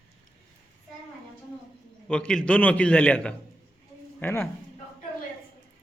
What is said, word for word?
वकील दोन वकील झाले आता है ना.